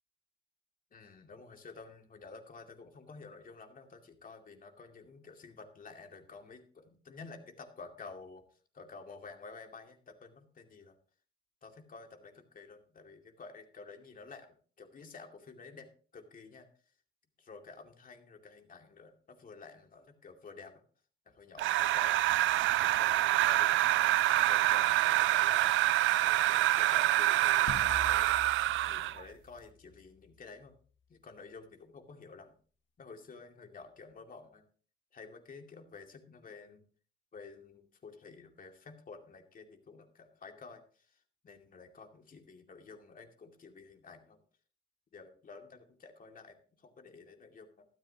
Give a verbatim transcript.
Ừ, đúng rồi, hồi xưa tao hồi nhỏ tao coi tao cũng không có hiểu nội dung lắm đâu, tao chỉ coi vì nó có những kiểu sinh vật lạ, rồi có mấy, tất nhất là cái tập quả cầu, quả cầu màu vàng bay bay bay ấy, tao quên mất tên gì rồi. Tao thích coi tập đấy cực kỳ luôn, tại vì cái quả cầu đấy nhìn nó lạ, kiểu kỹ xảo của phim đấy đẹp cực kỳ nha, rồi cả âm thanh rồi cả hình ảnh nữa, nó vừa lạ mà nó kiểu vừa đẹp. Là hồi nhỏ cứ coi cứ coi mấy tập đấy rồi kiểu nghe nó lạ, rồi kiểu cái giọng chú thì đấy, thì hồi đấy coi thì chỉ vì những cái đấy thôi, chứ còn nội dung thì cũng không có hiểu lắm. Mà hồi xưa anh hồi nhỏ kiểu mơ mộng ấy, thấy mấy cái kiểu về sức về về phù thủy, về phép thuật này kia thì cũng là cả khoái coi, nên hồi đấy coi cũng chỉ vì nội dung, em cũng chỉ vì hình ảnh thôi. Giờ lớn ta cũng chạy coi lại, cũng không có để ý đến nội dung đâu.